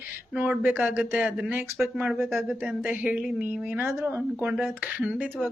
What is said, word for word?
ನೋಡಬೇಕಾಗುತ್ತೆ, ಅದನ್ನೇ ಎಕ್ಸ್ಪೆಕ್ಟ್ ಮಾಡಬೇಕಾಗುತ್ತೆ ಅಂತ ಹೇಳಿ ನೀವೇನಾದರೂ ಅಂದ್ಕೊಂಡ್ರೆ ಅದು ಖಂಡಿತವಾಗಿ